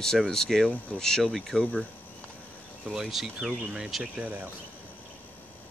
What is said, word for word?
seventh scale, little Shelby Cobra, little A C Cobra, man, check that out.